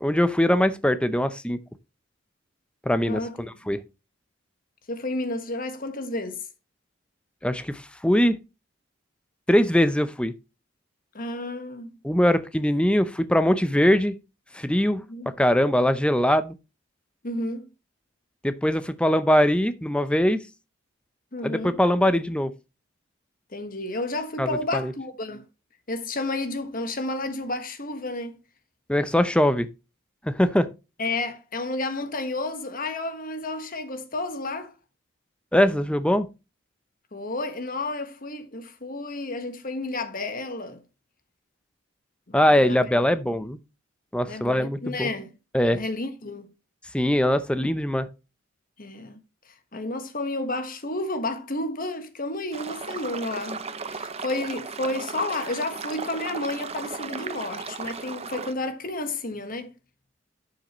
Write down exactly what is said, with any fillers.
Onde eu fui era mais perto, ele deu umas cinco pra Minas, Ah, quando tá. eu fui. Você foi em Minas Gerais quantas vezes? Eu acho que fui. Três vezes eu fui. Ah, Uma eu era pequenininho, fui pra Monte Verde, frio pra caramba, lá gelado. uhum, Depois eu fui pra Lambari numa vez. Aí depois pra uhum, Lambari de novo, entendi. Eu já fui casa para de parente. Ubatuba. Esse chama aí de, U- chama lá de Ubachuva, né? É que só chove. É, é um lugar montanhoso. Ah, eu, mas eu achei gostoso lá. Essa, achou bom? Foi. Não, eu fui, eu fui. A gente foi em Ilhabela. Ah, é, Ilhabela é bom, viu? É Nossa, lá é bonito, muito bom. né? É É, lindo. sim, nossa, lindo demais. É. Aí nós fomos em Ubatuba, Ubatuba, ficamos aí uma semana lá. Foi, foi só lá. Eu já fui com a minha mãe em Aparecida do Norte, mas tem, foi quando eu era criancinha, né?